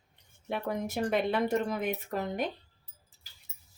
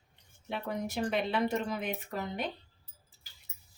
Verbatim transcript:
ఇలా కొంచెం బెల్లం తురుము వేసుకోండి.